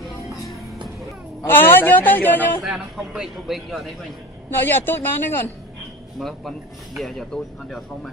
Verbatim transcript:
Ờ vô tới vô vô. Nó không bị không bị giờ đây mình. Nó giờ tôi bán đấy còn. Mơ bắn giờ giờ tôi ăn giờ không mà.